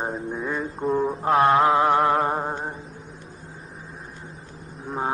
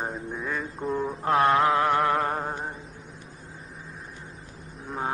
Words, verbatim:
को आ